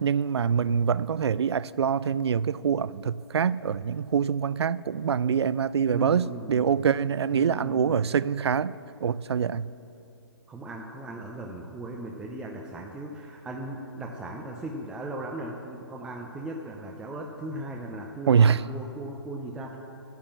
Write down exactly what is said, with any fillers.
Nhưng mà mình vẫn có thể đi explore thêm nhiều cái khu ẩm thực khác ở những khu xung quanh khác cũng bằng đi em rờ tê về bus Ừm. đều OK, nên em nghĩ là ăn uống ở Sing khá ủa, sao vậy anh? Không ăn, không ăn ở gần khu ấy, mình phải đi ăn đặc sản chứ. Anh đặc sản ở Sing đã lâu lắm rồi không ăn. Thứ nhất là, là cháo ếch, thứ hai là là cua Ôi! cua cua cua gì ta?